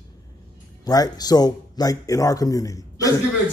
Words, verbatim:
Right? So, like in our community. Let's give an example.